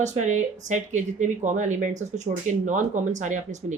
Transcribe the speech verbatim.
first मैंने set किए जितने भी कॉमन एलिमेंट्स हैं उसको छोड़ के नॉन कॉमन सारे आपने इसमें